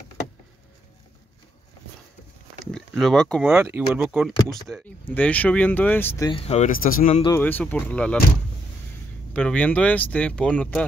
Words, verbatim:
Lo voy a acomodar y vuelvo con usted. De hecho, viendo este, a ver, está sonando eso por la alarma, pero viendo este puedo notar